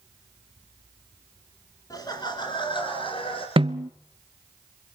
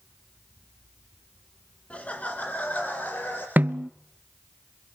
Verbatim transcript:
(no speech)